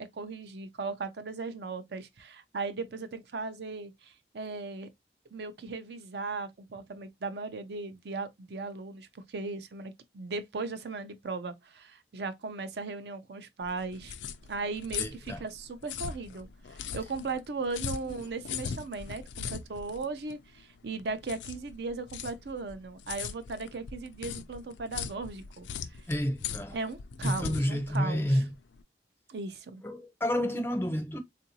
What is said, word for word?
é corrigir, colocar todas as notas. Aí depois eu tenho que fazer, é, meio que revisar o comportamento da maioria de, de, a- de alunos, porque semana que, depois da semana de prova já começa a reunião com os pais. Aí meio que Eita. fica super corrido. Eu completo o ano nesse mês também, né? Completou hoje e daqui a quinze dias eu completo o ano. Aí eu vou estar daqui a quinze dias de plantão pedagógico. Eita. É um De todo caos, um jeito vai. caos. Isso. Agora me tira uma dúvida. Tu